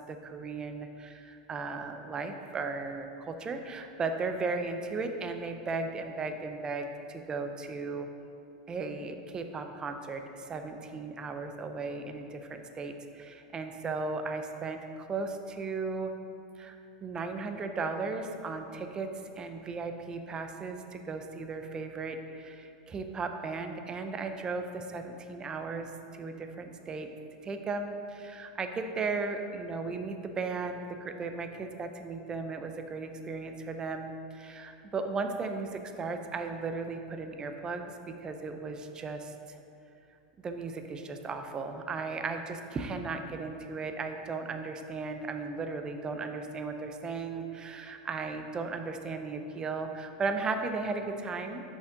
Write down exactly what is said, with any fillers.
the Korean uh, life or culture, but they're very into it, and they begged and begged and begged to go to a K-pop concert seventeen hours away in a different state. And so I spent close to nine hundred dollars on tickets and V I P passes to go see their favorite K-pop band, and I drove the seventeen hours to a different state to take them. I get there, you know, we meet the band, the, the, my kids got to meet them, it was a great experience for them. But once that music starts, I literally put in earplugs because it was just, the music is just awful. I, I just cannot get into it. I don't understand, I mean literally don't understand what they're saying. I don't understand the appeal, but I'm happy they had a good time.